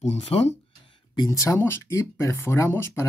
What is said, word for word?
punzón, pinchamos y perforamos para